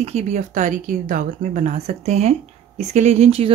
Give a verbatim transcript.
की भी अफ्तारी की दावत में बना सकते हैं। इसके लिए जिन चीज़ों